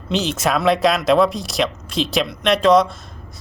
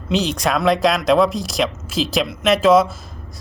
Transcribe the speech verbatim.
มีอีกสามรายการแต่ว่าพี่แคปพี่แคปหน้าจอ